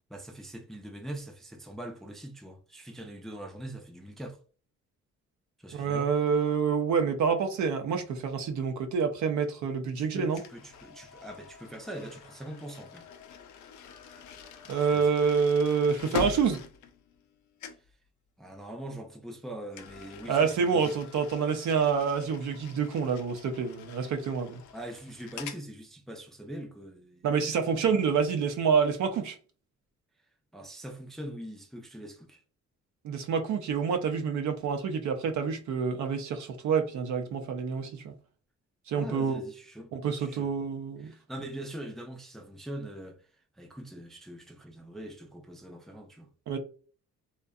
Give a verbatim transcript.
Bah, ça fait sept mille de bénéfice, ça fait sept cents balles pour le site, tu vois. Il suffit qu'il y en ait eu deux dans la journée, ça fait du mille quatre. Tu vois ce que je veux dire? Euh, ouais, mais par rapport, tu sais, hein, moi je peux faire un site de mon côté, après mettre le budget que Tu j'ai, peux, tu non? peux, tu peux, tu peux- Ah, bah, tu peux faire ça, et là, tu prends cinquante pour cent. Euh, je peux faire un chose. Ah, normalement, je n'en propose pas, euh, mais oui, je Ah, peux. c'est bon, t'en t'en- t'en as laissé un. Vas-y, au vieux kiff de con là, gros, s'il te plaît. Respecte-moi. Ah, je, je vais pas laisser, c'est juste qu'il passe sur sa B L, quoi. Non, mais si ça fonctionne, vas-y, laisse-moi laisse-moi cook. Alors, si ça fonctionne, oui, il se peut que je te laisse cook. Laisse-moi cook, et au moins, t'as vu, je me mets bien pour un truc, et puis après, t'as vu, je peux investir sur toi, et puis indirectement faire les miens aussi, tu vois. Tu sais, on Ah, vas-y, peut, vas-y, je suis chaud. on peut Je suis chaud. s'auto. Non, mais bien sûr, évidemment que si ça fonctionne, euh, bah, écoute, euh, je te, je te préviendrai et je te proposerai d'en faire un, tu vois. Ouais,